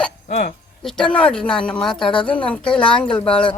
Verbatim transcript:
ಇಷ್ಟ ನೋಡ್ರಿ ನಾನು ಮಾತಾಡೋದು ನನ್ನ ಕೈಲಿ ಆಗಲ್ಲ ಭಾಳ